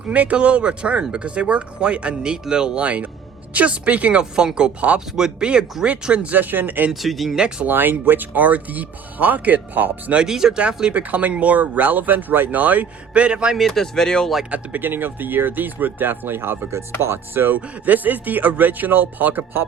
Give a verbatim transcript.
make a little return because they were quite a neat little line. Just speaking of Funko Pops would be a great transition into the next line, which are the Pocket Pops. Now, these are definitely becoming more relevant right now, but if I made this video like at the beginning of the year, these would definitely have a good spot. So this is the original Pocket Pop